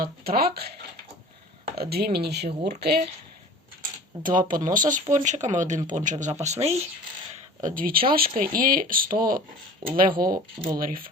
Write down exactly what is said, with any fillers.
Трак, дві мініфігурки, два подноса з пончиками, один пончик запасний, дві чашки і сто лего доларів.